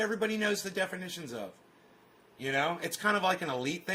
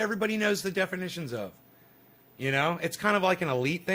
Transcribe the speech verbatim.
everybody knows the definitions of. You know, it's kind of like an elite thing.